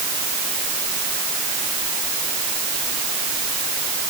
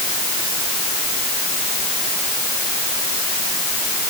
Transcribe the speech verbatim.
(no speech)